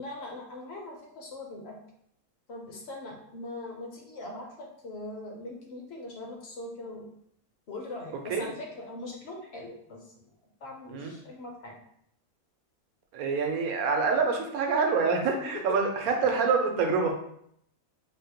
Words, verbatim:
لا لا انا انا معايا على فكره صور بالاكل. طب استنى، ما ما تيجي ابعت لك لينك ميتنج اشير لك الصور كده و- وقول لي رايك. بس على اوكي. فكره هم شكلهم حلو بس طعم مش مم. اجمل حاجه. يعني على الاقل ابقى شفت حاجه حلوه يعني. ابقى خدت الحلوه من التجربه.